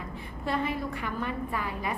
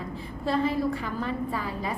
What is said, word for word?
เพื่อให้ลูกค้ามั่นใจและ